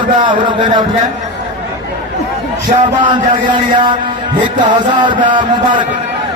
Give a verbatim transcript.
शाबान जागरानी एक हजार रुपया मुबारक।